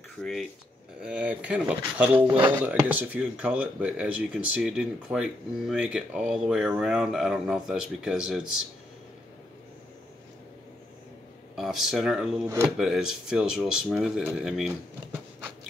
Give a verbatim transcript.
create uh, kind of a puddle weld, I guess if you would call it, but as you can see it didn't quite make it all the way around. I don't know if that's because it's off center a little bit, but it feels real smooth. I mean,